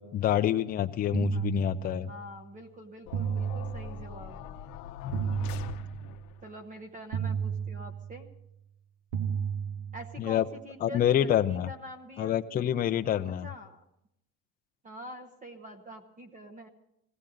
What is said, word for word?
दाढ़ी भी नहीं आती है, मूछ भी नहीं आता है। हाँ बिल्कुल बिल्कुल बिल्कुल सही जवाब। चलो अब मेरी टर्न है, मैं पूछती हूँ आपसे। ऐसी ये कौन अब सी चीज अब जो मेरी टर्न लड़की है। का नाम भी है? अब एक्चुअली मेरी टर्न है। अच्छा। हाँ सही बात है, आपकी टर्न है।